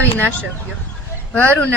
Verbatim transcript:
વિનાશક્ય. Varun